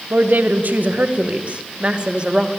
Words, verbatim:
Lord David would choose a Hercules, massive as a rock.